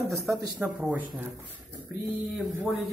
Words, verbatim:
Достаточно прочная. При более